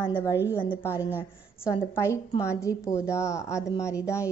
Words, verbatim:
அந்த வழி வந்து பாருங்கள். ஸோ அந்த பைப் மாதிரி போதா, அது மாதிரி தான்